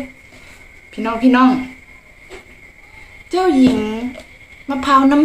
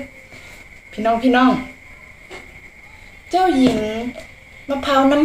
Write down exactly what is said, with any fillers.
พี่น้องพี่น้องเจ้าหญิงมะพร้าวน้ำ